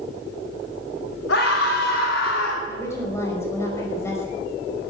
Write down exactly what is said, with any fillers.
Original lines were not very possessive.